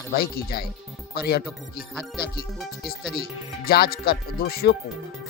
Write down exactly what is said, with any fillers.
कार्रवाई की जाए। पर्यटकों की हत्या की उच्च स्तरीय जांच कर दोषियों को